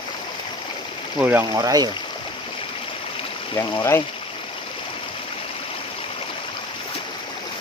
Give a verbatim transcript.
Oh, yang oray oh. Yang oray.